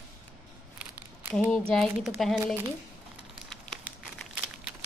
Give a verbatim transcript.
कहीं जाएगी तो पहन लेगी।